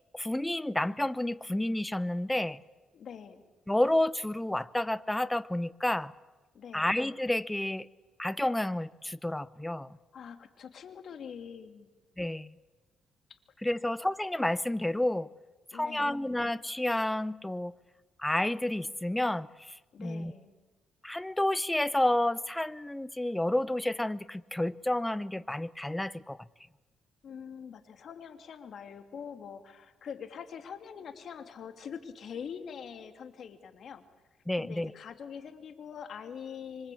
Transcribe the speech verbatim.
군인 남편분이 군인이셨는데 네. 여러 주로 왔다 갔다 하다 보니까 네. 아이들에게 악영향을 주더라고요. 아 그쵸. 친구들이 네. 그래서 선생님 말씀대로 네. 성향이나 취향 또 아이들이 있으면 음 네. 한 도시에서 사는지 여러 도시에 사는지 그 결정하는 게 많이 달라질 것 같아요. 음 맞아요. 성향, 취향 말고 뭐 그게 사실 성향이나 취향은 저 지극히 개인의 선택이잖아요. 근데 이제 네네. 가족이 생기고 아이